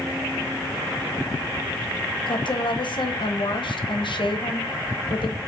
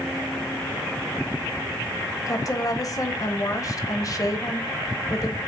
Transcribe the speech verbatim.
Captain Levison, unwashed, unshaven, with a